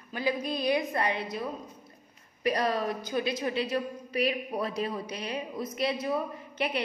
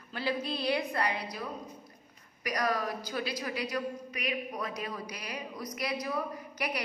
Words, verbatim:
मतलब कि ये सारे जो छोटे छोटे जो पेड़ पौधे होते हैं उसके जो क्या कहते